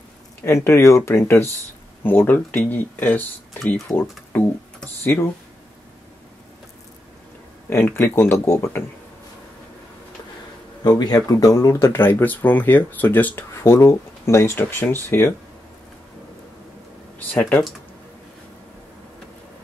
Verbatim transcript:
Enter your printer's model T S three four two zero and click on the go button. Now we have to download the drivers from here, so just follow the instructions here. Setup,